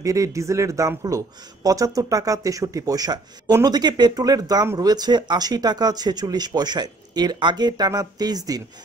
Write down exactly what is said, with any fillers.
বেড়ে ডিজেলের দাম হলো পঁচাত্তর টাকা তেষট্টি পয়সা। অন্যদিকে পেট্রোলের দাম রয়েছে আশি টাকা ছেচল্লিশ পয়সায়। এর আগে টানা তেইশ দিন